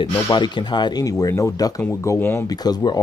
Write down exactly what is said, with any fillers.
Nobody can hide anywhere. No ducking would go on because we're all